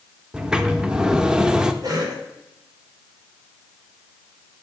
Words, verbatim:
(no speech)